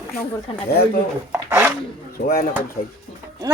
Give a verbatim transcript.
Nungkol ka na. Eto. Suwayan ako sa'yo.